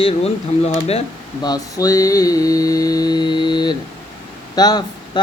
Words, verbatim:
রুন থামলে হবে বাসীর। তা